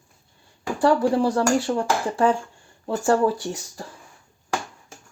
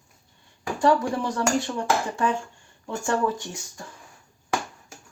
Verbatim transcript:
І так будемо замішувати тепер оце тісто.